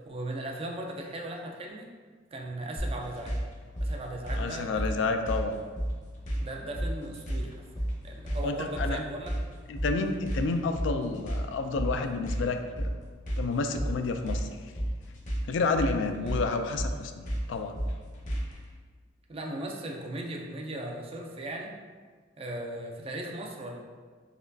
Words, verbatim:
ومن الافلام برضه كانت حلوه لاحمد حلمي كان اسف على الازعاج. اسف على الازعاج اسف على الازعاج طبعا. ده ده فيلم اسطوري يعني. هو وانت انا انت مين انت مين افضل افضل واحد بالنسبه لك كممثل كوميديا في مصر غير عادل امام وحسن حسني طبعا؟ لا ممثل كوميديا كوميديا صرف يعني. آه في تاريخ مصر ولا